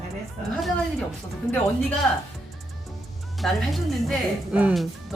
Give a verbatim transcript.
잘했어. 화장할 일이 없어서. 근데 언니가 나를 해줬는데 음.